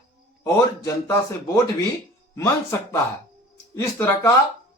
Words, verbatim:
और जनता से वोट भी मांग सकता है। इस तरह का